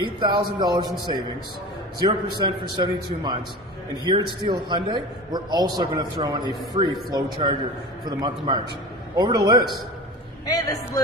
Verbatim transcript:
eight thousand dollars in savings, zero percent for seventy-two months, and here at Steele Hyundai, we're also going to throw in a free Flow charger for the month of March. Over to Liz. Hey, this is Liz.